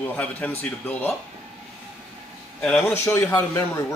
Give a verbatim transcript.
will have a tendency to build up. And I'm going to show you how the memory works.